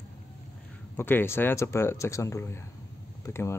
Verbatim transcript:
Oke, saya coba cek sound dulu ya. Bagaimana?